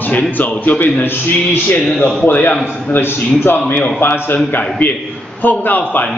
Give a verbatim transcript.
前走就变成虚线那个坡的样子，那个形状没有发生改变，碰到反